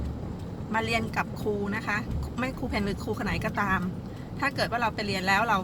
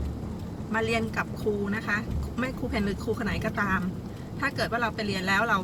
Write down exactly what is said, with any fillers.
มาเรียนกับครูนะคะไม่ครูเพนหรือครูคนไหนก็ตามถ้าเกิดว่าเราไปเรียนแล้วเรา